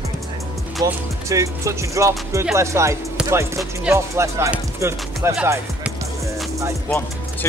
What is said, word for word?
One, two, touch and drop, good, yep. Left side. Play, touch and yep. Drop, left side, good, left yep. side. Uh, one, two.